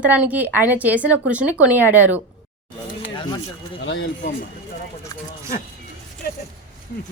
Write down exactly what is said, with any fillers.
స్వాతంత్రానికి ఆయన చేసిన కృషిని కొనియాడారు.